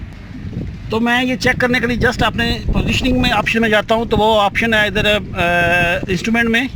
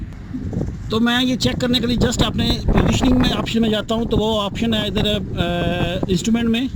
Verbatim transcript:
तो मैं ये चेक करने के लिए जस्ट अपने पोजीशनिंग में ऑप्शन में जाता हूँ, तो वो ऑप्शन है इधर इंस्ट्रूमेंट में